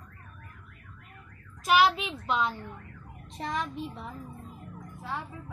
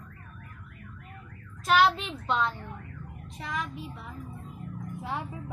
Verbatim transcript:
Chubby bunny. Chubby bunny. Chubby bunny.